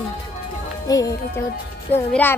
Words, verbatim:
Nih, cabut. Tuh, Biram.